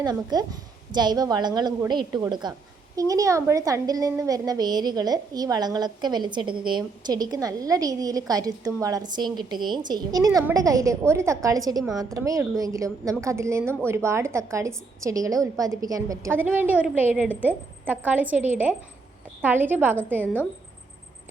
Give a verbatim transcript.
നമുക്ക് ജൈവ വളങ്ങളും കൂടെ ഇട്ട് കൊടുക്കാം. ഇങ്ങനെയാകുമ്പോൾ തണ്ടിൽ നിന്ന് വരുന്ന വേരുകൾ ഈ വളങ്ങളൊക്കെ വലിച്ചെടുക്കുകയും ചെടിക്ക് നല്ല രീതിയിൽ കരുത്തും വളർച്ചയും കിട്ടുകയും ചെയ്യും. ഇനി നമ്മുടെ കയ്യിൽ ഒരു തക്കാളി ചെടി മാത്രമേ ഉള്ളൂ എങ്കിലും നമുക്കതിൽ നിന്നും ഒരുപാട് തക്കാളി ചെടികളെ ഉൽപ്പാദിപ്പിക്കാൻ പറ്റും. അതിനുവേണ്ടി ഒരു ബ്ലേഡ് എടുത്ത് തക്കാളി ചെടിയുടെ തളിര് ഭാഗത്ത് നിന്നും